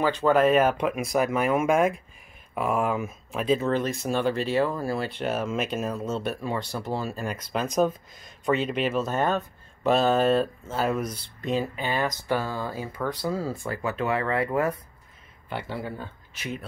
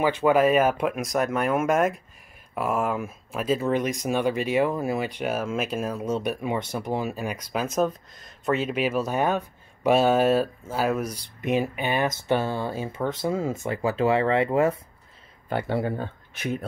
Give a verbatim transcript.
much what I uh, put inside my own bag. Um, I did release another video in which uh, making it a little bit more simple and inexpensive for you to be able to have. But I was being asked uh, in person, it's like, what do I ride with? In fact, I'm going to cheat